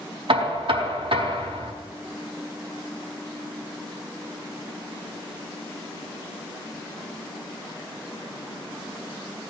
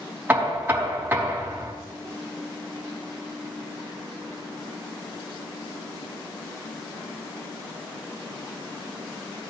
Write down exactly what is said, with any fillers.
(no speech)